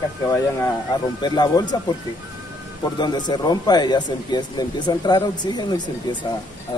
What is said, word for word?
que vayan a, a romper la bolsa, porque por donde se rompa ella se empieza, le empieza a entrar oxígeno y se empieza a